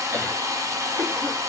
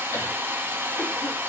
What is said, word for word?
(no speech)